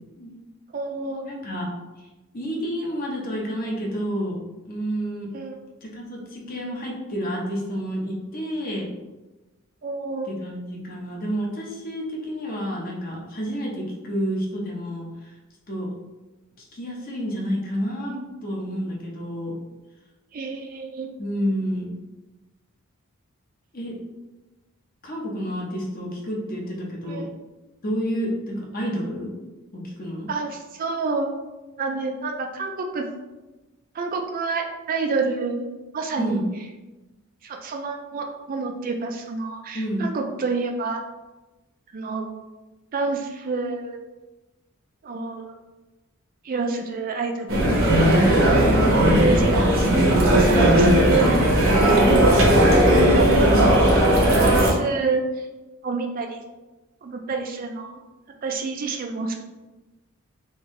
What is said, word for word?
なんか、イーディーエム までとはいかないけど、うーん、うん。若干そっち系も入ってるアーティストもいて、っておー、感じかな。でも私的には、なんか、初めて聞く人でも、ちょっと、聞きやすいんじゃないかな、とは思うんだけど、へえ、うーん、え、韓国のアーティストを聞くって言ってたけど、うん。どういう、てか、アイドルを聞くの？あ、そうだね。なんか韓国、韓国アイドル、まさにうん、そ、そのも、ものっていうか、その、うん、韓国といえば、あの、ダンスを披露するアイドルのイメージが強くて、ダンスを見たり、踊ったりするの、私自身も